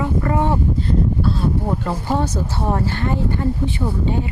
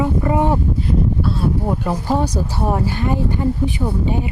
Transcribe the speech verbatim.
รอบๆโบสถ์หลวงพ่อโสธรให้ท่านผู้ชมได้